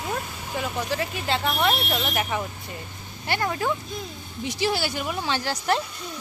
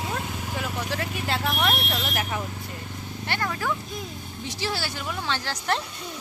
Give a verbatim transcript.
ঠাকুর। চলো কতটা কি দেখা হয়, চলো দেখা হচ্ছে, তাই না? ওটু বৃষ্টি হয়ে গেছিলো বলো মাঝ রাস্তায়।